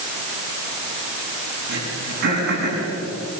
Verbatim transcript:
(no speech)